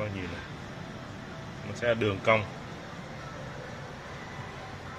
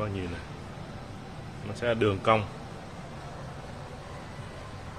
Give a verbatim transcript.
Nhiều này. Nó sẽ đường cong.